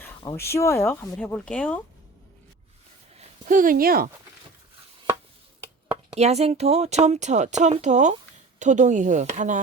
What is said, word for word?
어, 쉬워요. 한번 해볼게요. 흙은요, 야생토, 점토, 첨토, 토동이 흙 하나